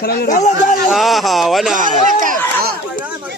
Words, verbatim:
Aha, wala.